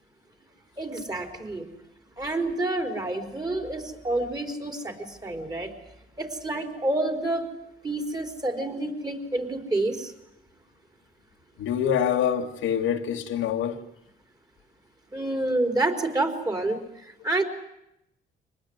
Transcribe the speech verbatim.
Exactly. And the rival is always so satisfying, right? It's like all the pieces suddenly click into place. Do you have a favorite Christian novel? Hmm, that's a tough one. I